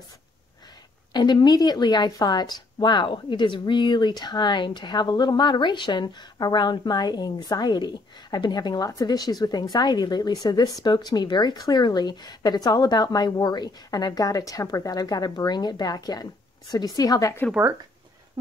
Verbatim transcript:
And immediately I thought, wow, it is really time to have a little moderation around my anxiety. I've been having lots of issues with anxiety lately, so this spoke to me very clearly that it's all about my worry, and I've got to temper that. I've got to bring it back in. So do you see how that could work?